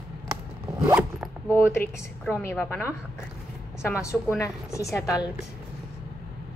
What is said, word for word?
voodriks kroomivaba nahk, samasugune sisetald.